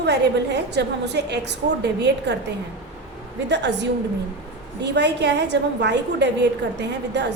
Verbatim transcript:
Variable है जब हम उसे x को डेविएट करते हैं with the assumed mean. dy क्या है जब हम y को डेविएट करते हैं विद द